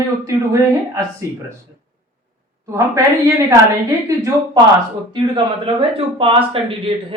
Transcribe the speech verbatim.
उत्तीर्ण हुए हैं अस्सी प्रश्न। तो हम पहले ये निकालेंगे कि जो पास, उत्तीर्ण का मतलब है जो पास कैंडिडेट है